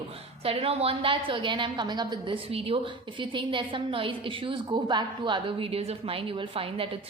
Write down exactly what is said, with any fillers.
So I don't know want that, so again I'm coming up with this video. If you think there's some noise issues, go back to other videos of mine. You will find that it's